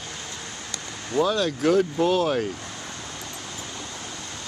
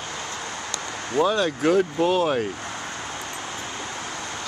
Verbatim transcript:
What a good boy.